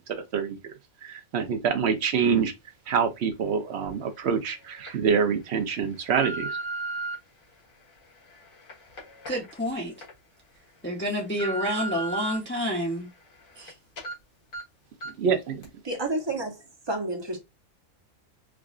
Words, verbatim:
instead of thirty years. And I think that might change how people um, approach their retention strategies. Good point. They're going to be around a long time. Yeah. The other thing I found interesting